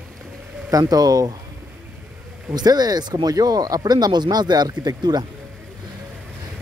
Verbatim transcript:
tanto ustedes como yo aprendamos más de arquitectura.